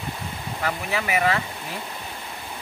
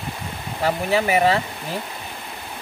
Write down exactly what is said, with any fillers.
Lampunya merah nih.